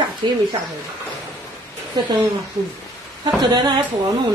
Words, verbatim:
下水也没下水，这灯啊，嗯，他走在那还跑弄。